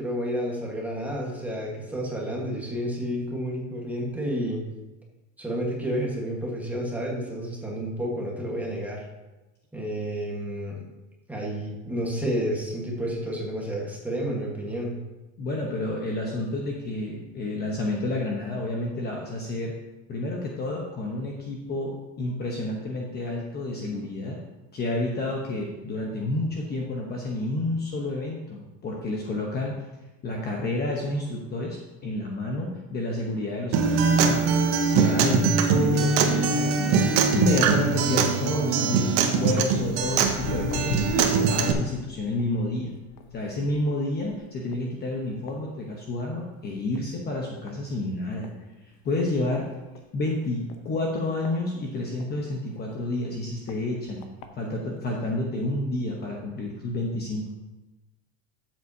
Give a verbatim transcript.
no voy a ir a usar granadas, o sea, ¿de qué estamos hablando? Yo soy un civil común y corriente y solamente quiero ejercer mi profesión, ¿sabes? Me estás asustando un poco, no te lo voy a negar. Em, Ahí, no sé, es un tipo de situación demasiado extrema, en mi opinión. Bueno, pero el asunto es de que el lanzamiento de la granada obviamente la vas a hacer, primero que todo, con un equipo impresionantemente alto de seguridad que ha evitado que durante mucho tiempo no pase ni un solo evento, porque les colocan la carrera de esos instructores en la mano de la seguridad de los si hay algún tipo de eventualidad, inmediatamente cierran todo, cambien su esfuerzo, todo ese tipo de cosas, y se va a esa institución el mismo día. O sea, ese mismo día se tiene que quitar el uniforme, entregar su arma e irse para su casa sin nada. Puedes llevar veinticuatro años y trescientos sesenta y cuatro días y si te echan, faltándote un día para cumplir tus veinticinco.